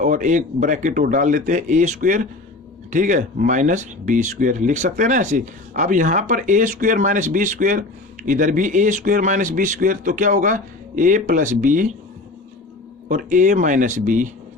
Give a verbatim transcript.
और एक ब्रैकेट और डाल लेते हैं ए स्क्वायर, ठीक है, माइनस बी स्क्वायर लिख सकते हैं ना ऐसे। अब यहाँ पर ए स्क्वायर माइनस बी स्क्वायर, इधर भी ए स्क्वायर माइनस बी स्क्वायर, तो क्या होगा ए प्लस बी और ए माइनस बी